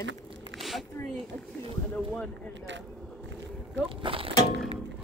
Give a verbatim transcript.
A three, a two, and a one, and a go.